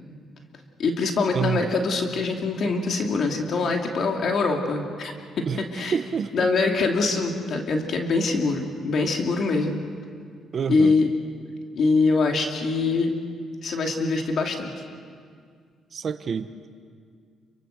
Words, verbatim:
E principalmente na América do Sul, que a gente não tem muita segurança. Então lá é tipo a Europa da América do Sul, tá ligado? Que é bem seguro, bem seguro mesmo. Uhum. E, e eu acho que você vai se divertir bastante. Saquei.